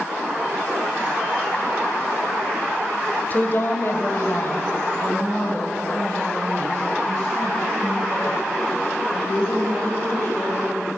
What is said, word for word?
To go ahead and remember